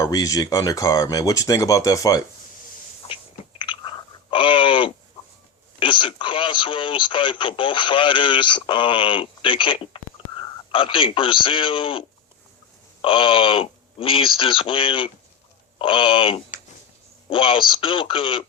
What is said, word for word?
Rizik undercard, man. What you think about that fight? Uh, it's a crossroads fight for both fighters. Um, they can't. I think Brazil uh, needs this win. Um, while Szpilka